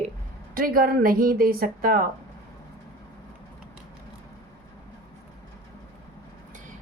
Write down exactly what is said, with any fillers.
Trigger नहीं दे सकता।